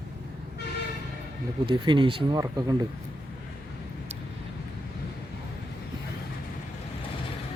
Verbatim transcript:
ഇതിൻ്റെ പുതിയ ഫിനിഷിങ് വർക്കൊക്കെ ഉണ്ട്.